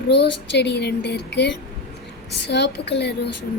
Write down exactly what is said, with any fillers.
Rose செடி ரெண்டு இருக்கு. சிவப்பு கலர் ரோஸ் ஒன்று.